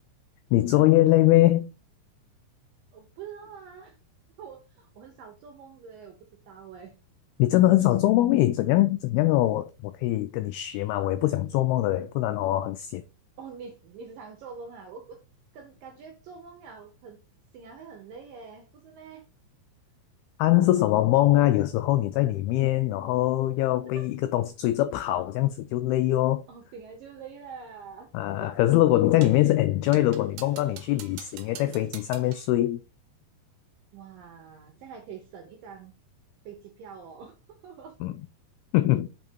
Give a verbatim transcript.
你作业累没？我不知道啊，我我很少做梦的，我不知道哎。你真的很少做梦诶？怎样怎样哦？我我可以跟你学嘛？我也不想做梦的，不然哦很闲。哦，你你时常做梦啊？我我跟感觉做梦了很醒来会很累耶，不是咩？暗是什么梦啊？有时候你在里面，然后要被一个东西追着跑，这样子就累哦。哦，醒来就累了。啊，可是如果你在里面是 enjoy，如果你梦到你去旅行诶，在飞机上面睡，哇，这样还可以省一张飞机票哦。嗯，